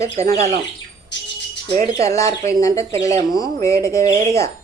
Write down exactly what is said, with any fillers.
తినగలం. వేడి చల్లారిపోయిందంటే తినలేము. వేడిగా వేడిగా